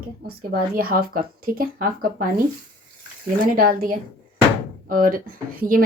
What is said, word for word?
ठीक है। उसके बाद ये हाफ कप, ठीक है, हाफ कप पानी ये मैंने डाल दिया और ये